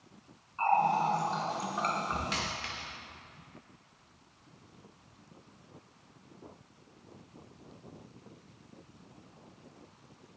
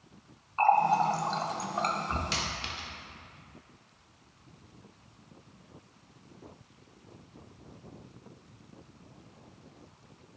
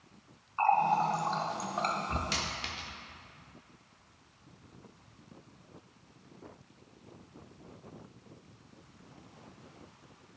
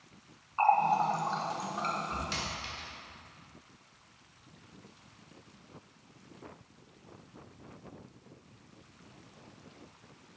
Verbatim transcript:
(no speech)